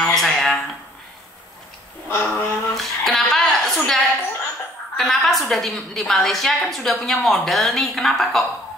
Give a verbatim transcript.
Mau sayang. Hmm. Kenapa sudah kenapa sudah di, di Malaysia kan sudah punya modal nih? Kenapa kok